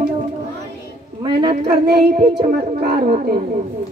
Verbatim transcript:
मेहनत करने ही भी चमत्कार होते हैं।